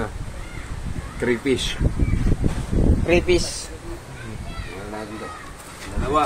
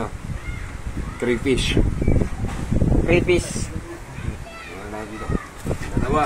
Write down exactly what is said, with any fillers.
Crayfish. Crayfish. Wala natin to. Dalawa.